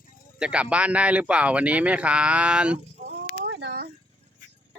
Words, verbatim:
จะกลับบ้านได้หรือเปล่าวันนี้แม่คานโอ้ยเนาะ